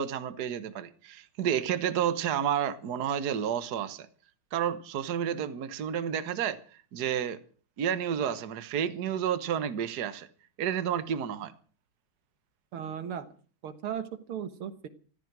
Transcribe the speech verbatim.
হচ্ছে আমরা পেয়ে যেতে পারি। কিন্তু এক্ষেত্রে তো হচ্ছে আমার মনে হয় যে লসও আছে, কারণ সোশ্যাল মিডিয়াতে ম্যাক্সিমাম টাইমে দেখা যায় যে ইয়া নিউজও আছে, মানে ফেক নিউজও হচ্ছে অনেক বেশি আসে। এটা নিয়ে তোমার কি মনে হয়? আহ না, কথা সত্য বলছো।